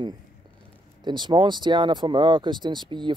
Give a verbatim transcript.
Den smorgenstjerner formørkes, den spire